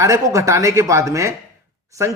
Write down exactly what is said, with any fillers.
कार्य को घटाने के बाद में